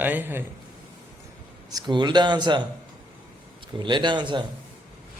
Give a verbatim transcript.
ਆਏ ਹਾਏ school dance ਆ ਸਕੂਲੇ ਡਾਂਸ ਆ